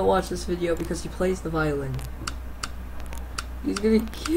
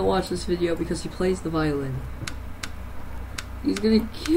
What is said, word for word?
Watch this video because he plays the violin. He's gonna kill